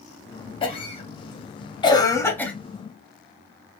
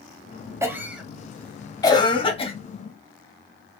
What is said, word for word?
(no speech)